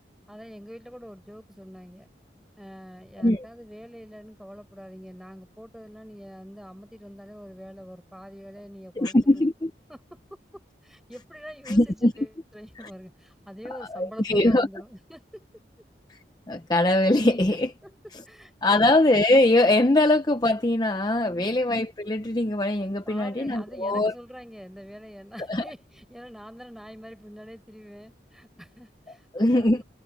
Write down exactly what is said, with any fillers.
அதான் எங்க வீட்ல கூட ஒரு ஜோக் சொன்னாய்ங்க. அ ம். யாருக்காவது வேலை இல்லன்னு கவலைப்படாதீங்க. நாங்க போட்டதெல்லாம் நீங்க வந்து அமத்திட்டு வந்தாலே ஒரு வேலை ஒரு பாதி வேலைய நீங்க குறைச்சிடலாம். எப்படிலாம் யோசிச்சு பேசுறாய்ங்க பாருங்க. அதே ஒரு சம்பளத்துக்கு ஐயோ! தான் வந்துரும். அ கடவுளே! அதாவது எ எந்த அளவுக்கு பார்த்தீங்கன்னா, வேலை வாய்ப்பு இல்லன்ட்டு நீங்க வ எங்க பாரு பின்னாடியே நாங்க அது எனக்கு ஓவர் சொல்றாய்ங்க. இந்த வேலைய நான் ஏன்னா நான் தானே நாய் மாரி பின்னாடியே திரிவேன். அ.